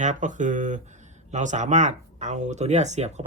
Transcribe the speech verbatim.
นะครับก็คือเราสามารถเอาตัวเนี้ยเสียบเข้า